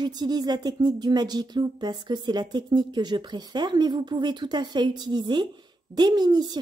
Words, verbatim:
J'utilise la technique du Magic Loop parce que c'est la technique que je préfère, mais vous pouvez tout à fait utiliser des mini circuits